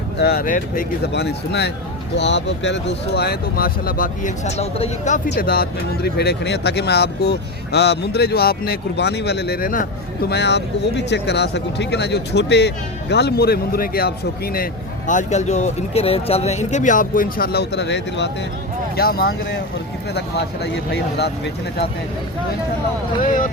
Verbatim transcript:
Rate पे की ज़बानी सुना है। तो आप प्यारे दोस्तों आए तो माशाल्लाह, बाकी इंशाल्लाह उधर ये काफ़ी तादाद में मुंदरी भेड़ें खड़ी हैं, ताकि मैं आपको मुंदरे जो आपने कुर्बानी वाले ले रहे हैं ना, तो मैं आपको वो भी चेक करा सकूं, ठीक है ना। जो छोटे गाल मोरे मुंदरे के आप शौकीन हैं, आजकल जो इनके रेट चल रहे हैं, इनके भी आपको इंशाल्लाह उतना रेट दिलवाते हैं। क्या मांग रहे हैं और कितने तक माशाल्लाह ये भाई हज़रात बेचना चाहते हैं, तो इंशाल्लाह